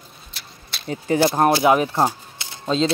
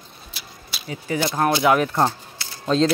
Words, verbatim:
इत्तेजा खां और जावेद खां। और ये